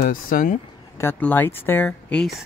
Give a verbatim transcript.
The sun got lights there, A C.